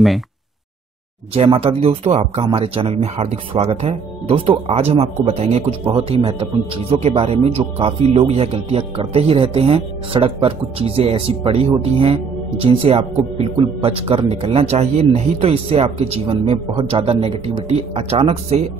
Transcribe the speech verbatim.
में जय माता दी दोस्तों, आपका हमारे चैनल में हार्दिक स्वागत है। दोस्तों आज हम आपको बताएंगे कुछ बहुत ही महत्वपूर्ण चीजों के बारे में जो काफी लोग यह गलतियां करते ही रहते हैं। सड़क पर कुछ चीजें ऐसी पड़ी होती हैं जिनसे आपको बिल्कुल बचकर निकलना चाहिए, नहीं तो इससे आपके जीवन में बहुत ज्यादा नेगेटिविटी अचानक से